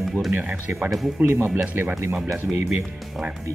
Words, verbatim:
Borneo F C pada pukul lima belas lewat lima belas W I B live di